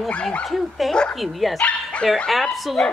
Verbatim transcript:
With you too, thank you. Yes, they're absolutely